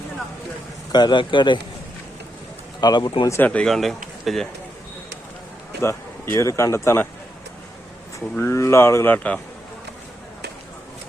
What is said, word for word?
കരക്കടെ കളപുട്ട് മത്സ്യം കണ്ടേ ഇതാ ഈ ഒരു കണ്ടത്താണ് ഫുള്ള് ആളുകളാട്ടാ.